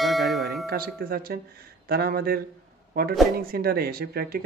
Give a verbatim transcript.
গাড়ি ওয়ারিং কাজ শিখতে চাচ্ছেন তারা আমাদের অটো ট্রেনিং সেন্টারে এসে প্র্যাকটিক্যাল